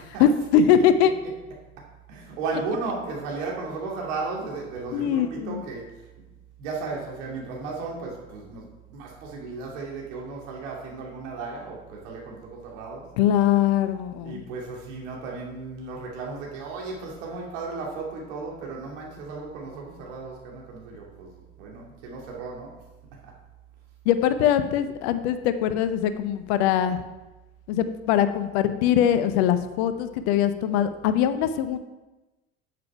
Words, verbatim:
Sí. O alguno que saliera con los ojos cerrados de, de los de un grupito que, ya sabes, o sea, mientras más son, pues, pues más posibilidades hay de que uno salga haciendo alguna daga o que salga con los ojos cerrados. Claro. Y pues así, ¿no? También los reclamos de que, oye, pues está muy padre la foto y todo, pero no manches, algo con los ojos cerrados, ¿qué onda con eso? Yo, pues, bueno, ¿quién lo cerró, no? Y aparte antes, antes te acuerdas, o sea, como para, o sea, para compartir, eh, o sea, las fotos que te habías tomado, había una segunda